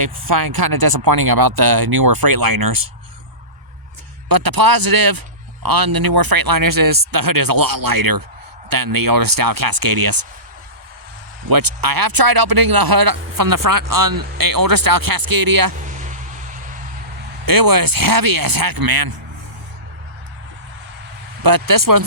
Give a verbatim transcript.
I find kind of disappointing about the newer Freightliners. But the positive on the newer Freightliners is the hood is a lot lighter than the older style Cascadias. Which I have tried opening the hood from the front on a older style Cascadia. It was heavy as heck, man. But this one